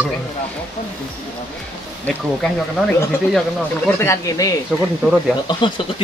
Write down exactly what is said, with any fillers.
Nego akeh yo kena, nego titik yo kena. Syukur tekan kene. Syukur diturut ya.